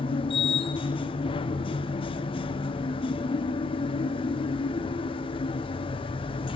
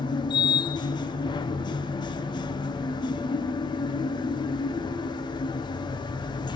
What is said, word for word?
(no speech)